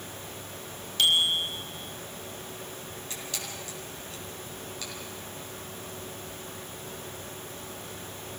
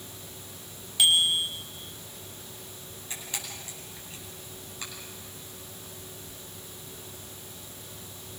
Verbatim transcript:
(no speech)